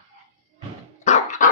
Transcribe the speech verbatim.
(no speech)